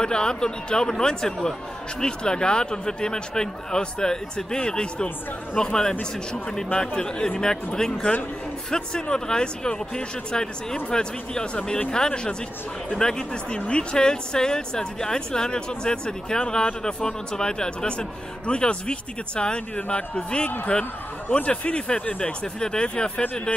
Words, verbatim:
Heute Abend um, ich glaube, neunzehn Uhr spricht Lagarde und wird dementsprechend aus der E Z B-Richtung nochmal ein bisschen Schub in die Märkte, in die Märkte bringen können. vierzehn Uhr dreißig europäische Zeit ist ebenfalls wichtig aus amerikanischer Sicht, denn da gibt es die Retail Sales, also die Einzelhandelsumsätze, die Kernrate davon und so weiter. Also das sind durchaus wichtige Zahlen, die den Markt bewegen können. Und der Philly Fed Index, der Philadelphia Fed Index,